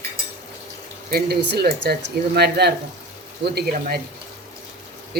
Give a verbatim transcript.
ரெண்டு விசில் வச்சாச்சு. இது மாதிரி தான் இருக்கும் ஊற்றிக்கிற மாதிரி.